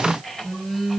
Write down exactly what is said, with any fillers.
Mm.